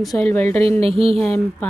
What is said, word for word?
soil well drain नहीं है,